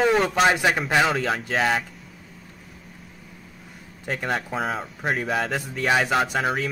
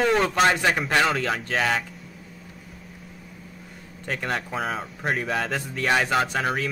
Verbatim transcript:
Oh, a five second penalty on Jack. Taking that corner out pretty bad. This is the Izod Center rematch.